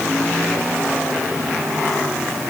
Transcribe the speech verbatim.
(no speech)